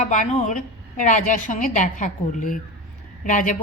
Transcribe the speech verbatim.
বানর রাজার সঙ্গে দেখা করলে। রাজা